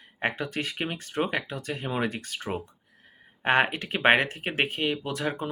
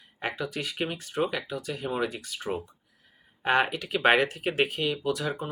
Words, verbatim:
একটা হচ্ছে ischemic stroke, একটা হচ্ছে হেমোরেজিক স্ট্রোক। আ এটা কি বাইরে থেকে দেখে বোঝার কোনো